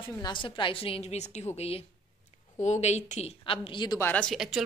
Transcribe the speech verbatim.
काफ़ी मुनासिब price range भी इसकी हो गई है हो गई थी। अब ये दोबारा से एक्चुअल